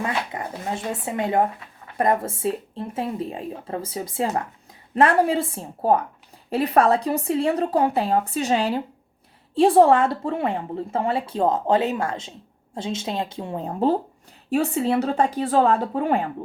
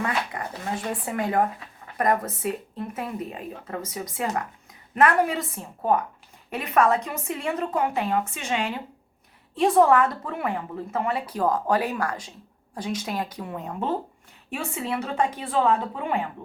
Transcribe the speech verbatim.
marcada, mas vai ser melhor para você entender aí, ó, para você observar. Na número cinco, ó, ele fala que um cilindro contém oxigênio isolado por um êmbolo. Então, olha aqui, ó, olha a imagem. A gente tem aqui um êmbolo e o cilindro está aqui isolado por um êmbolo.